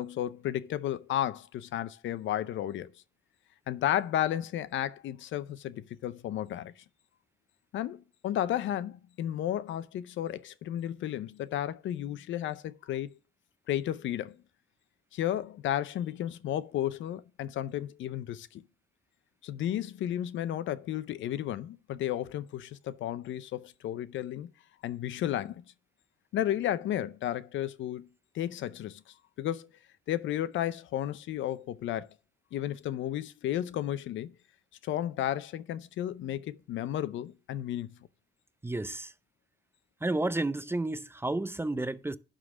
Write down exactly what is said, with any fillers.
or predictable arcs to satisfy a wider audience. And that balancing act itself is a difficult form of direction. And on the other hand, in more artistic or experimental films, the director usually has a great greater freedom. Here, direction becomes more personal and sometimes even risky. So these films may not appeal to everyone, but they often pushes the boundaries of storytelling and visual language. And I really admire directors who take such risks because they prioritize honesty over popularity. Even if the movie fails commercially, strong direction can still make it memorable and meaningful. Yes. And what's interesting is how some directors